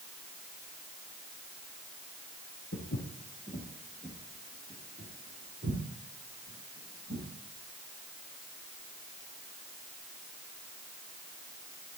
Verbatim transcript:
(no speech)